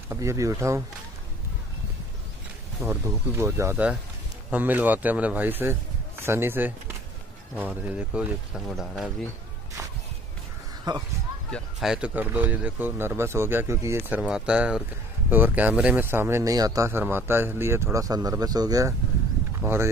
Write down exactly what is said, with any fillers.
अभी अभी उठा हूँ और धूप भी बहुत ज़्यादा है। हम मिलवाते हैं अपने भाई से, सनी से। और ये देखो ये पतंग उड़ा रहा है अभी। क्या हाय तो कर दो। ये देखो नर्वस हो गया क्योंकि ये शर्माता है और, और कैमरे में सामने नहीं आता, शर्माता है, इसलिए थोड़ा सा नर्वस हो गया। और